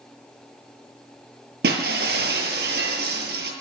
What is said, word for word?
(no speech)